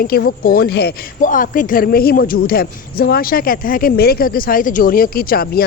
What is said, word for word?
कि वो कौन है, वो आपके घर में ही मौजूद है। जवाद शाह कहता है कि मेरे घर की सारी तिजोरियों की चाबियाँ